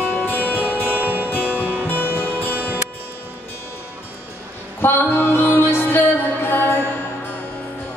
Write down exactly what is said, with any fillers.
Quando uma estrela cai